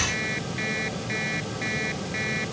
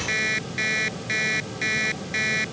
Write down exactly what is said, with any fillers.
(no speech)